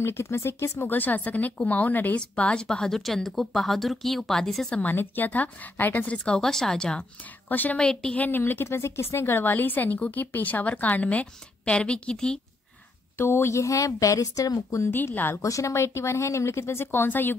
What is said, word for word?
निम्नलिखित में से किस मुगल शासक ने कुमाऊं नरेश बाज बहादुर चंद को बहादुर की उपाधि से सम्मानित किया था? राइट आंसर इसका होगा शाहजहां। क्वेश्चन नंबर अस्सी है, निम्नलिखित में से किसने गढ़वाली सैनिकों की पेशावर कांड में पैरवी की थी? तो यह है बैरिस्टर मुकुंदी लाल। क्वेश्चन नंबर इक्यासी है, निम्नलिखित में से कौन सा युग